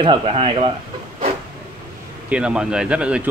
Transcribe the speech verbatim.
kết hợp cả hai các bạn. Khi là mọi người rất là ưa chuộng.